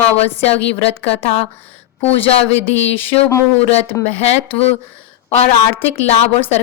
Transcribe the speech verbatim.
अमावस्या की व्रत कथा, पूजा विधि, शुभ मुहूर्त, महत्व और आर्थिक लाभ और